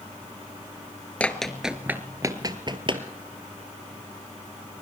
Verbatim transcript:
(no speech)